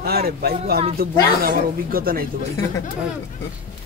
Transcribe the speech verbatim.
আরে ভাই আমি তো বুঝি না, আমার অভিজ্ঞতা নাই তো ভাই।